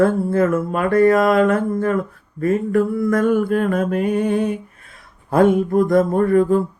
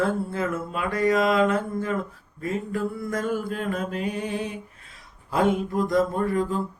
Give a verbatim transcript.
ങ്ങളും അടയാളങ്ങളും വീണ്ടും നൽകണമേ. അത്ഭുതമൊഴുകും